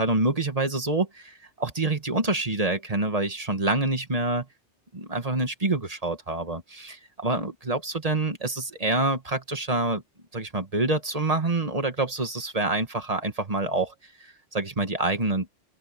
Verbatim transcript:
Teil und möglicherweise so auch direkt die Unterschiede erkenne, weil ich schon lange nicht mehr einfach in den Spiegel geschaut habe. Aber glaubst du denn, es ist eher praktischer, sage ich mal, Bilder zu machen oder glaubst du, es wäre einfacher, einfach mal auch, sage ich mal, die eigenen